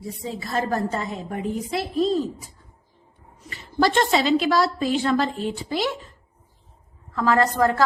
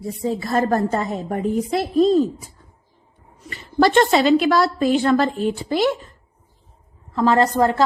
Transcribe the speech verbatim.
जिससे घर बनता है, बड़ी से ईंट। बच्चों सेवन के बाद पेज नंबर एट पे हमारा स्वर का